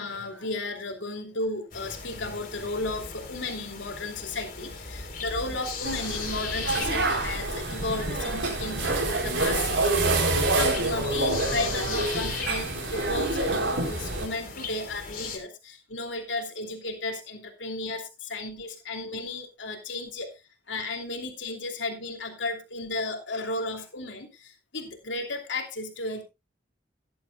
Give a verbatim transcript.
Uh, we are going to uh, speak about the role of women in modern society. The role of women in modern society has evolved significantly over the past decades. From being primarily confined to homes and offices, women today are leaders, innovators, educators, entrepreneurs, scientists, and many uh, change uh, and many changes had been occurred in the uh, role of women with greater access to